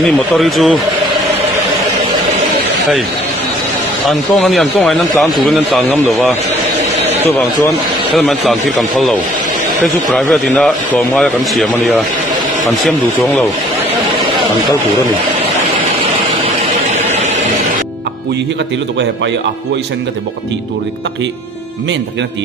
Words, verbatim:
Ini motor itu, hey, angkong ani angkong ay nang tan turun nang tan ngam lo wa, tu bang chuan helmet tan tir kan thal lo, itu private ina ko ma ya kan siam ani ya, kan siam du chong lo, angkal turun ni. Apui hi ka tilu to ka he pa ya apui sen ka te bok ti tur dik takhi men takina ti